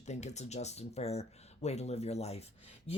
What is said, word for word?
think it's a just and fair way to live your life. You